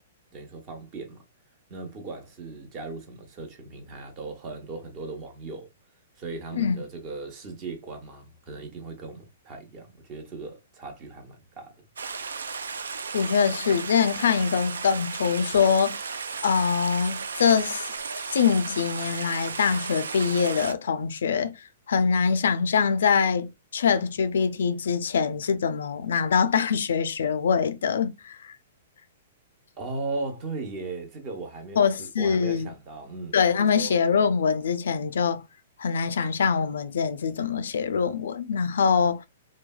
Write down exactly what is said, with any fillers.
等于说方便嘛。那不管是加入什么社群平台啊，都很多很多的网友，所以他们的这个世界观嘛，嗯、可能一定会跟我们不太一样。我觉得这个差距还蛮大的。的确是，之前看一个梗图说，呃，这近几年来大学毕业的同学很难想象在 ChatGPT 之前是怎么拿到大学学位的。哦，对耶，这个我还没有，或是我还没有想到，嗯，对，他们写论文之前就很难想象我们之前是怎么写论文，然后